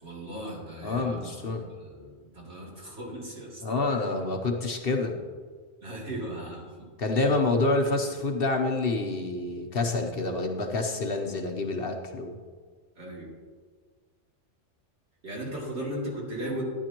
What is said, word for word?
والله ده اه من ايه؟ الشغل. انت اتغيرت خالص يا اسطى. اه انا ما كنتش كده. ايوه يا عم. كان دايما موضوع الفاست فود ده عامل لي كسل كده، بقيت بكسل انزل اجيب الاكل و... ايوه، يعني انت الخضار اللي انت كنت جايبه